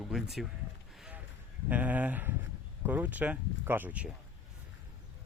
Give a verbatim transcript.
улюбленців. Е, коротше кажучи,